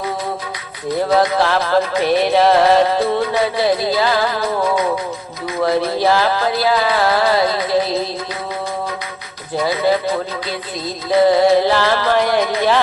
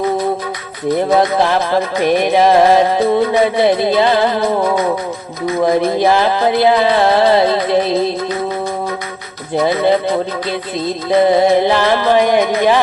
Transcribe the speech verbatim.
सेवका पर फेरा तू नजरिया हो, दुअरिया पर आई गई तू। जनपुर के शीतला मैया